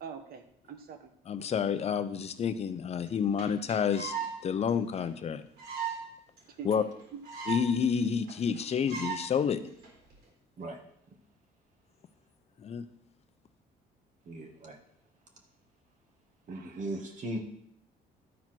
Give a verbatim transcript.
Oh, okay. I'm sorry. I'm sorry. I was just thinking uh, he monetized the loan contract. Well, he he he, he exchanged it. He sold it. Right. Huh? Yeah, right. He was cheap.